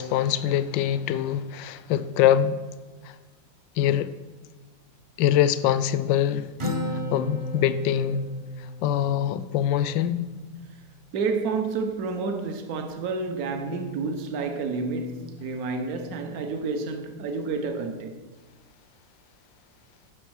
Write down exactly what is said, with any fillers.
responsibility to uh, curb ir- irresponsible uh, betting uh, promotion. Platforms should promote responsible gambling tools like a limits, reminders, and education educator content.